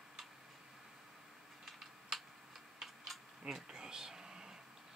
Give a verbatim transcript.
There it goes.